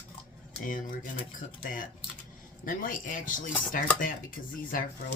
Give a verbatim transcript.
And we're going to cook that. And I might actually start that because these are frozen.